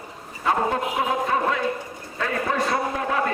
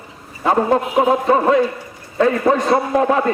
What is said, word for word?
এবং ঐক্যবদ্ধ হয়ে এই বৈষম্যবাদী